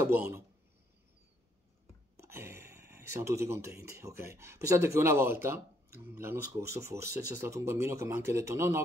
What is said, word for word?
buono. Eh, siamo tutti contenti, ok? Pensate che una volta, l'anno scorso forse, c'è stato un bambino che mi ha anche detto no, no,